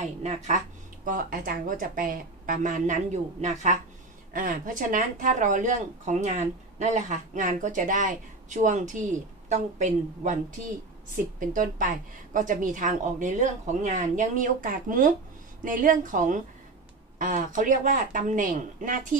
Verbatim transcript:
นะคะก็อาจารย์ก็จะแปลประมาณนั้นอยู่นะคะอ่าเพราะฉะนั้นถ้ารอเรื่องของงานนั่นแหละค่ะงานก็จะได้ช่วงที่ต้องเป็นวันที่สิบเป็นต้นไปก็จะมีทางออกในเรื่องของงานยังมีโอกาสมุกในเรื่องของอ่าเขาเรียกว่าตำแหน่งหน้าที่